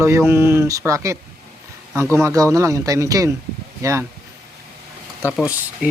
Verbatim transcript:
So yung sprocket, ang gumagawa na lang yung timing chain. Yan. Tapos